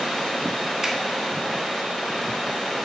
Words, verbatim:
(no speech)